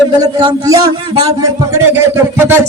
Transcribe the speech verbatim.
गलत काम किया, बाद में पकड़े गए तो पता